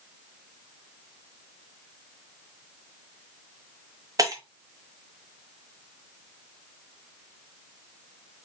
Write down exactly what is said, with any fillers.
(no speech)